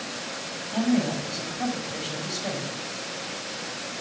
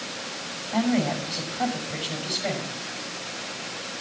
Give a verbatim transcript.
Henriette is a perfect version of despair.